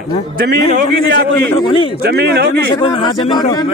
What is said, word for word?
जमीन होगी जी आपकी, जमीन होगी।